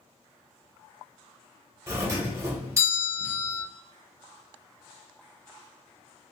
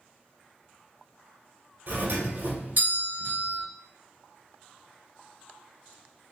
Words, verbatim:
(no speech)